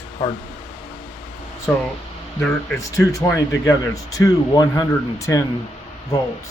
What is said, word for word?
Hard. So there, it's two twenty together. It's two one hundred ten volts.